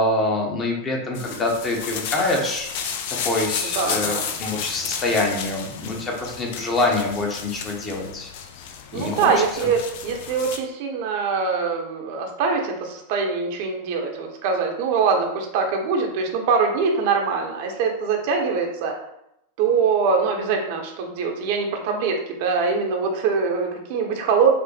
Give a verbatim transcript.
но и при этом, когда ты привыкаешь к такой, Да. э, такому состоянию, у тебя просто нет желания больше ничего делать. И не Ну да, хочется. если если очень сильно, э, оставить это состояние и ничего не делать, вот сказать: "Ну ладно, пусть так и будет". То есть, ну, пару дней- это нормально. А если это затягивается, то, ну, обязательно надо что-то делать. И я не про таблетки, да, а именно вот, э, какие-нибудь холод